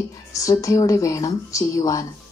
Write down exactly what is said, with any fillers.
ശ്രദ്ധയോടെ വേണം ചെയ്യുവാൻ.